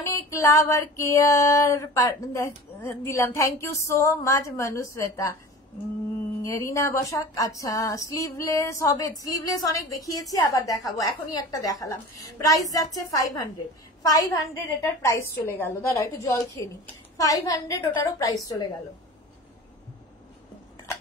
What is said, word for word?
অনেক লাভ আর কেয়ার দিলাম, thank you so much মনুশ্বেতা। রিনা বসাক, আচ্ছা স্লিভলেস হবে, স্লিভলেস অনেক দেখিয়েছি, আবার দেখাবো, এখনই একটা দেখালাম। প্রাইস যাচ্ছে ফাইভ হান্ড্রেড ফাইভ হান্ড্রেড এটার প্রাইস চলে গেল, দাঁড়া একটু জল খেয়ে নি, ফাইভ হান্ড্রেড ওটারও প্রাইস চলে গেল।